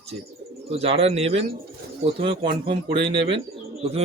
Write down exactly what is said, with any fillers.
তো যারা নেবেন প্রথমে কনফার্ম করেই নেবেন। প্রথমে